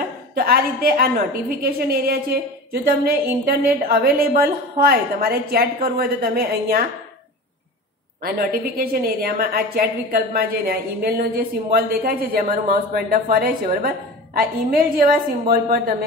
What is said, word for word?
તો આ રીતે આ નોટિફિકેશન એરિયા છે. જો તમને ઇન્ટરનેટ અવેલેબલ હોય, તમારે ચેટ કરવું હોય તો તમે અહીંયા આ નોટિફિકેશન એરિયામાં આ ચેટ વિકલ્પમાં જઈને આ ઈમેલનો જે સિમ્બોલ દેખાય છે, જે અમારું માઉસ પોઇન્ટર ફરે છે, બરાબર, આ ઈમેલ જેવા સિમ્બોલ પર તમે